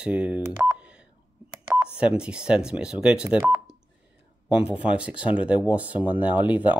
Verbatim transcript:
to seventy centimeters. So we'll go to the one four five six hundred. There was someone there. I'll leave that